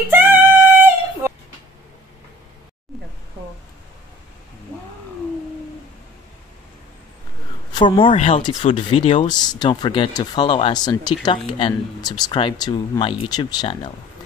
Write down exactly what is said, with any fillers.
time! For more healthy food videos, don't forget to follow us on TikTok and subscribe to my YouTube channel.